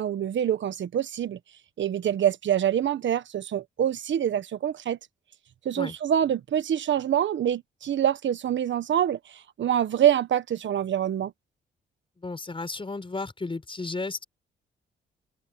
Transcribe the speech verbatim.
ou le vélo quand c'est possible, et éviter le gaspillage alimentaire, ce sont aussi des actions concrètes. Ce sont Ouais. souvent de petits changements, mais qui, lorsqu'ils sont mis ensemble, ont un vrai impact sur l'environnement. Bon, c'est rassurant de voir que les petits gestes